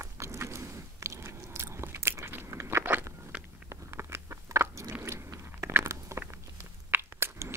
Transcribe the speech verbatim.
(no speech)